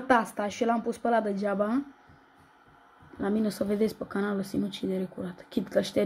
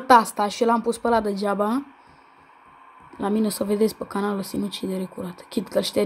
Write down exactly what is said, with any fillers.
asta și l-am pus pe ăla degeaba. La mine o să vedeți pe canalul Sinucidere Curată. Chit că șterg